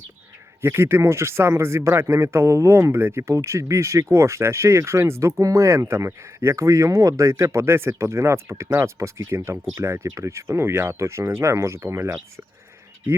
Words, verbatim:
який ти можеш сам розібрати на металолом, блядь, і отримати більші кошти. А ще якщо він з документами, як ви йому віддаєте по десять, по дванадцять, по п'ятнадцять, по скільки він там купляє ті причіпи. Ну, я точно не знаю, можу помилятися.